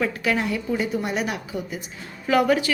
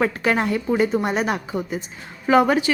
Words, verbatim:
पटकन आहे, पुढे तुम्हाला दाखवतेच. फ्लॉवर